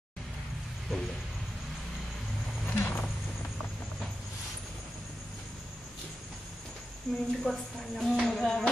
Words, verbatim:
మీ ఇంటికి వస్తాను.